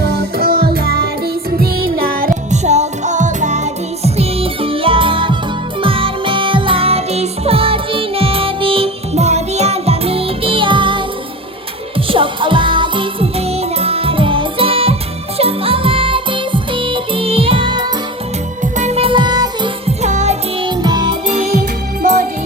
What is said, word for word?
Chocolade is dinner, chocolade is Lydia, marmelade is Todinelli, Modia da Midian. Chocolade is dinner, chocolade is Lydia, marmelade is Todinelli, Modia.